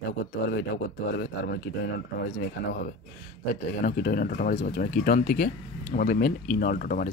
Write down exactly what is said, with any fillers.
এটাও করতে পারবে, এটাও করতে পারবে। তার মানে কিটোন ইনল টোটামারিজম এখানেও হবে, তাই তো এখানেও কিটোন ইনল টোটামারিজম হচ্ছে, মানে কিটোন থেকে আমাদের মেন ইনল টোটামারিজম